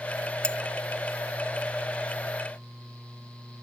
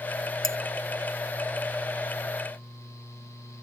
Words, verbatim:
(no speech)